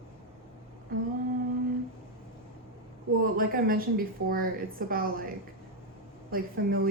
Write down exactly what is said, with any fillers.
Um, well, like I mentioned before, it's about like, like familiar